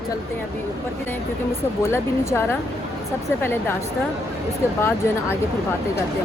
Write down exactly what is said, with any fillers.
चलते हैं अभी ऊपर की क्योंकि मुझसे बोला भी नहीं जा रहा। सबसे पहले नाश्ता, उसके बाद जो है ना आगे फिर बातें करते हैं।